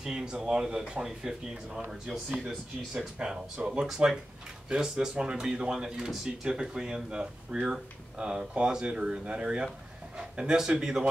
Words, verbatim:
teens and a lot of the twenty fifteens and onwards, you'll see this G six panel. So it looks like this. This one would be the one that you would see typically in the rear uh, closet or in that area. And this would be the one